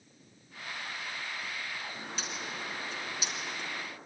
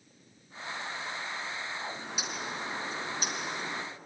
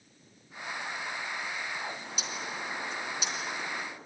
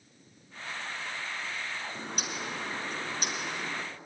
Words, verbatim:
(no speech)